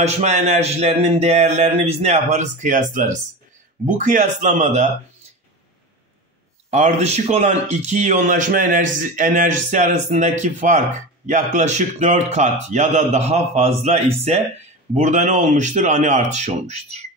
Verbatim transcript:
Çalışma enerjilerinin değerlerini biz ne yaparız? Kıyaslarız. Bu kıyaslamada ardışık olan iki iyonlaşma enerjisi, enerjisi arasındaki fark yaklaşık dört kat ya da daha fazla ise burada ne olmuştur? Ani artış olmuştur.